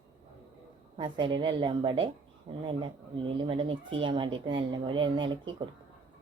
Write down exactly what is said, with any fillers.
മസാലയിലെല്ലാം ഇവിടെ നല്ല ഉള്ളിലും ഇവിടെ മിക്സ് ചെയ്യാൻ വേണ്ടിയിട്ട് നല്ലപോലെ ഒന്ന് ഇളക്കി കൊടുക്കും.